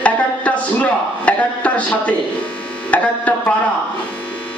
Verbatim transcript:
এক একটা সূরা এক একটার সাথে এক একটা পারা